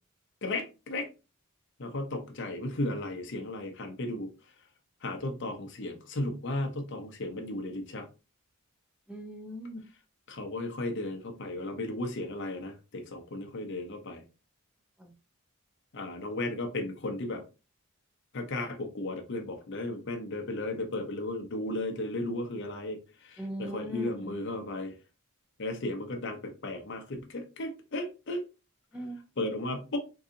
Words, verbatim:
เกรกเกรกแล้วก็ตกใจมันคืออะไรเสียงอะไรหันไปดูหาต้นตอของเสียงสรุปว่าต้นตอของเสียงมันอยู่ในลิ้นชักอืมเขาก็ค่อยๆเดินเข้าไปเราไม่รู้ว่าเสียงอะไรนะเด็กสองคนค่อยๆเดินเข้าไปอ่าน้องแว่นก็เป็นคนที่แบบกล้าๆกลัวๆแต่เพื่อนบอกเดินแว่นเดินไปเลยไปเปิดไปเลยดูเลยจะได้รู้ว่าคืออะไรอืแล้วค่อยเอื้อมมือมเข้าไปแล้วเสียงมันก็ดังแปลกๆมากขึ้นเก๊กเก๊กเอ๊ะเอ๊ะอืมเปิดออกมาปุ๊บ